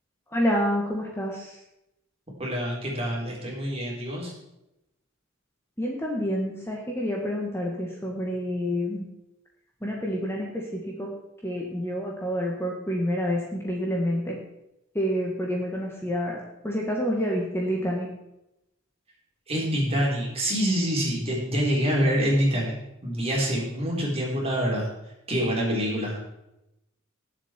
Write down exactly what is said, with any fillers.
Hola, ¿cómo estás? Hola, ¿qué tal? Estoy muy bien, ¿y vos? Bien también. Sabes que quería preguntarte sobre una película en específico que yo acabo de ver por primera vez, increíblemente, eh, porque es muy conocida, ¿verdad? Por si acaso vos ya viste el Titanic. El Titanic. Sí, sí, sí, sí, ya, ya llegué a ver el Titanic. Vi hace mucho tiempo, la verdad. Qué buena película.